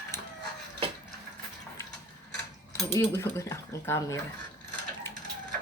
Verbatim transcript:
Iuwi ko na akong camera.